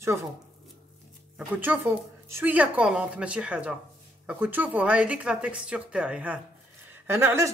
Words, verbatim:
شوفوا راكو تشوفوا شويه كولونط ماشي حاجه، راكو تشوفوا هاي ليك لا تيكستور تاعي. ها انا علاش